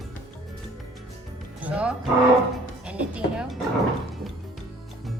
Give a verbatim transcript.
So, anything else?